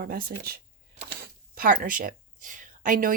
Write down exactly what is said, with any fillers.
message. Partnership. I know